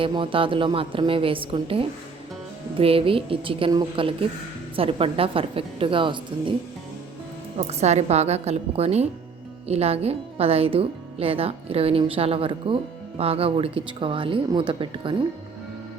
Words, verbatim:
మోతాదులో మాత్రమే వేసుకుంటే గ్రేవీ ఈ చికెన్ ముక్కలకి సరిపడ్డా పర్ఫెక్ట్గా వస్తుంది. ఒకసారి బాగా కలుపుకొని ఇలాగే పదహైదు లేదా ఇరవై నిమిషాల వరకు బాగా ఉడికించుకోవాలి మూత పెట్టుకొని.